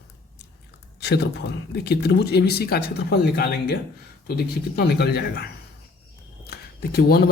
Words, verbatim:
क्षेत्रफल। देखिए त्रिभुज एबीसी का क्षेत्रफल निकालेंगे तो देखिए कितना निकल जाएगा। देखिए वन